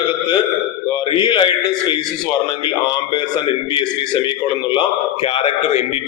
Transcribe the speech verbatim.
real ആയിട്ട് spaces വരണമെങ്കിൽ ആംപേഴ്സ് and N B S P semicolon എന്നുള്ള ക്യാരക്ടർ എൻറ്റിറ്റി